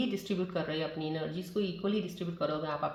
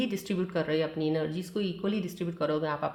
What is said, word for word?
distribute कर रहे हो अपनी एनर्जीज को, इक्वली डिस्ट्रीब्यूट करोगे आप